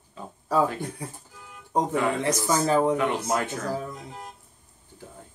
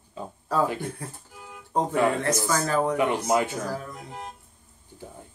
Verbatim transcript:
Oh, oh. Thank you. Open it. Let's find out what it is. That was my turn.